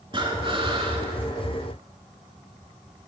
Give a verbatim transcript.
(no speech)